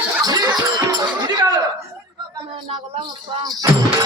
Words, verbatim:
ఇది కాదు నాకు